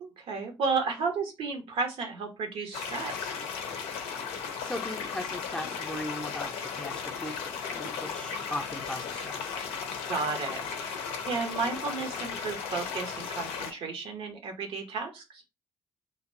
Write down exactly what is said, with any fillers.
Okay. Well, how does being present help reduce stress? So being present stops worrying about the past or future, and which often causes stress. Got it. Can mindfulness improve focus and concentration in everyday tasks?